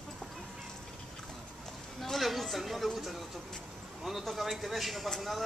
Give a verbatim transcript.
No le gustan, no le gustan. Cuando toca veinte veces y no pasa nada.